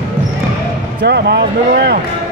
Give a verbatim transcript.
It's all right, Miles. Move around.